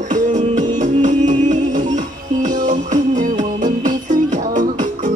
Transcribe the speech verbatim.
和你有困难我们彼此要